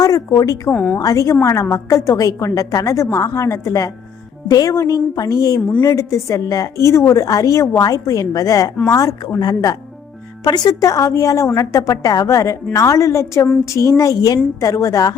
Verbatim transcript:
ஆறு கோடிக்கும் அதிகமான மக்கள் தொகை கொண்ட தனது மாகாணத்துல தேவனின் பணியை முன்னெடுத்து செல்ல இது ஒரு அரிய வாய்ப்பு என்பதை மார்க் உணர்ந்தார். பரிசுத்த ஆவியால உணர்த்தப்பட்ட அவர் நாலு லட்சம் சீன யென் தருவதாக